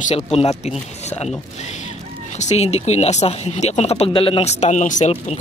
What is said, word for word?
cellphone natin sa ano. Kasi hindi ko inaasahan, hindi ako nakapagdala ng stand ng cellphone.